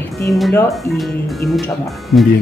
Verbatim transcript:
estímulo y, y mucho amor. Bien.